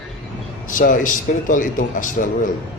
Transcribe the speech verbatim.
Sa spiritual itong astral world.